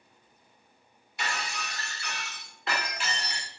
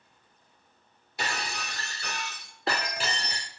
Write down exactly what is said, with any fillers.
(no speech)